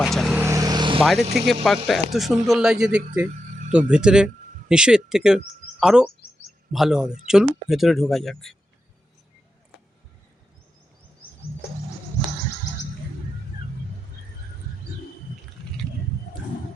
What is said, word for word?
বাঁচানো। বাইরে থেকে পার্কটা এত সুন্দর লাগছে দেখতে, তো ভেতরে নিশ্চয়ই এর থেকে আরও ভালো হবে। চলুন ভেতরে ঢোকা যাক।